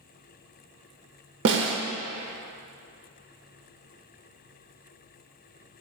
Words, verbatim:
(no speech)